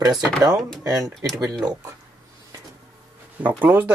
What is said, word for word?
press it down and it will lock. Now close the